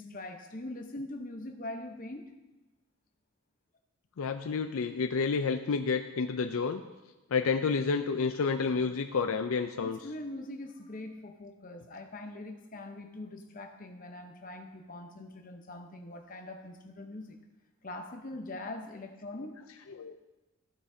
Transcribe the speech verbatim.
strikes. Do you listen to music while you paint? Absolutely, it really helps me get into the zone. I tend to listen to instrumental music or ambient sounds. Instrument music is great for focus. I find lyrics can be too distracting when I'm trying to concentrate on something. What kind of instrumental music? Classical, jazz, electronic?